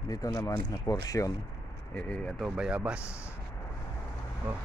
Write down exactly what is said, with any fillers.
Dito naman na porsyon, eh, ito bayabas. Oh.